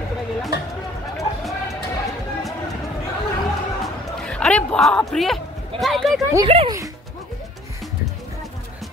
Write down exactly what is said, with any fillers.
अरे बाप रे, इकडे